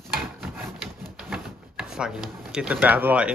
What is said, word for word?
Fucking get the bad light in.